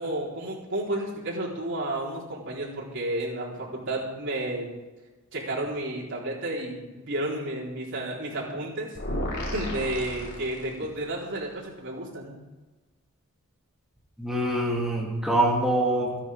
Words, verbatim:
¿Cómo, cómo, cómo puedes explicárselo tú a unos compañeros? Porque en la facultad me checaron mi tableta y vieron mi- mis, a- mis apuntes de, que, de, co- de datos de la clase que me gustan. Mm, ¿cómo?